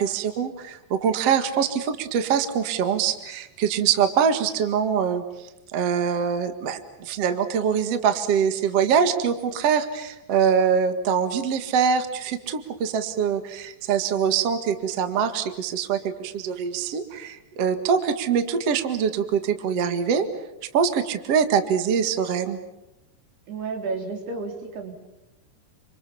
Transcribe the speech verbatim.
apprécieront. Au contraire, je pense qu'il faut que tu te fasses confiance, que tu ne sois pas justement euh, euh, bah, finalement terrorisé par ces, ces voyages qui, au contraire, euh, tu as envie de les faire, tu fais tout pour que ça se, ça se ressente et que ça marche et que ce soit quelque chose de réussi. Euh, tant que tu mets toutes les chances de ton côté pour y arriver, je pense que tu peux être apaisée et sereine. Ouais, bah, je l'espère aussi comme